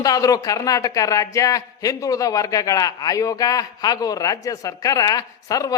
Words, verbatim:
ಮುಂದಾದರೂ ಕರ್ನಾಟಕ ರಾಜ್ಯ ಹಿಂದುಳಿದ ವರ್ಗಗಳ ಆಯೋಗ ಹಾಗೂ ರಾಜ್ಯ ಸರ್ಕಾರ ಸರ್ವ